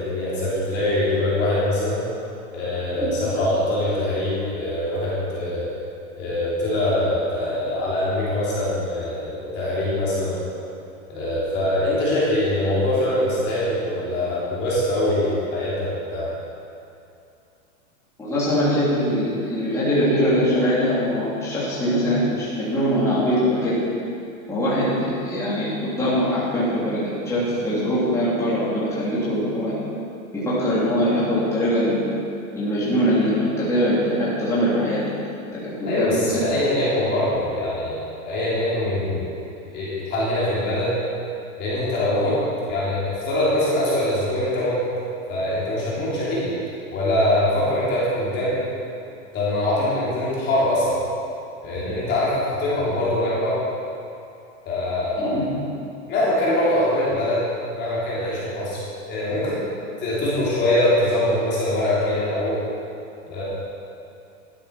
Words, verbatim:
يعني هتسافر تلاقي بلد واحد مثلا آه، سافر على إيطاليا تهريب، آه، واحد آه، آه، طلع آه، على أمريكا مثلا آه، تهريب مثلا. آه، فأنت شايف إيه، إن الموضوع فعلا يستاهل ولا بنواسب قوي حياتنا وبتاع؟ والله صعب، أنا شايف ال- اللي بيقلل الهجرة الغير شرعية ده هو الشخص مثلا مش مجنون ولا عبيط ولا كده. هو واحد يعني اتدمر حرفيا في البلد دي، شاف ظروف العالم بره هو اللي خلته إن هو يفكر إن هو ياخد الطريقة ال- المجنونة دي، إن أنت تبعد تح- تغامر بحياتك. أنت أيوه، بتعمل بس مثلا. أيا يكن برضه يعني أيا يكن الحال هنا في البلد. لان انت لو مت يعني افترض مثلا اسوأ الاسباب انت مت، فانت مش هتموت شهيد ولا مفكر انت هتدخل الجنة. ده انا اعتقد ان في انتحار اصلا، لان انت عارف هتهرب برضه معاك بره. مهما كان برضه امان البلد، مهما كان العيشة في مصر آه، ممكن ت- تصبر شوية تظبط مثلا ورقك هنا الاول.